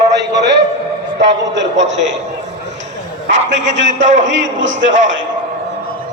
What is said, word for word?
লড়াই করে তাগুতের পথে। আপনাকে যদি তাওহীদ বুঝতে হয়,